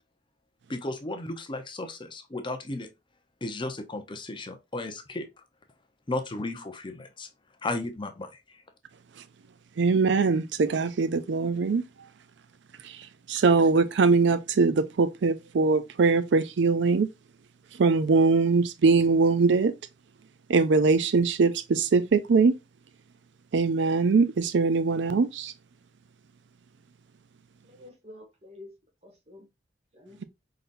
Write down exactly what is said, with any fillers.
Because what looks like success without healing is just a compensation or escape, not real fulfillment. I hit my mind. Amen. To God be the glory. So we're coming up to the pulpit for prayer for healing from wounds, being wounded in relationships specifically. Amen. Is there anyone else? Yes, Lord, please, Apostle.